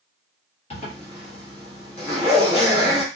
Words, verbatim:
(no speech)